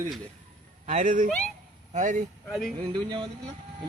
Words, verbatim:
ആരത് ആര് നിന്റെ കുഞ്ഞാ വന്നിട്ടില്ല.